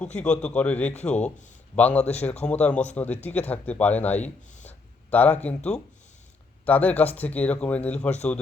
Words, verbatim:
কুক্ষিগত করে রেখেও বাংলাদেশের ক্ষমতার মসনদে টিকে থাকতে পারে নাই, তারা কিন্তু তাদের কাছ থেকে এরকমের নীলুফার চৌধুরী